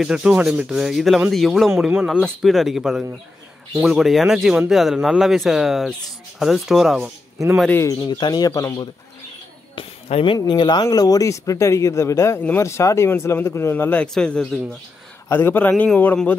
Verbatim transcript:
Metre two hundred metre இதில் வந்து எவ்வளோ முடியுமோ நல்ல ஸ்பீடாக அடிக்க பாருங்க. உங்களுடைய எனர்ஜி வந்து அதில் நல்லாவே ச அதாவது ஸ்டோர் ஆகும். இந்த மாதிரி நீங்கள் தனியாக பண்ணும்போது ஐ மீன் நீங்கள் லாங்கில் ஓடி ஸ்ப்ரிட் அடிக்கிறத விட இந்த மாதிரி ஷார்ட் ஈவெண்ட்ஸில் வந்து கொஞ்சம் நல்ல எக்ஸசைஸ் எடுத்துக்கோங்க. அதுக்கப்புறம் ரன்னிங் ஓடும்போது